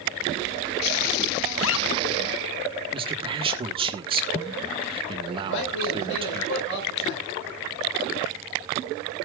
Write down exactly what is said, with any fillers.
Mister Bashwood, she exclaimed, in a loud, clear tone.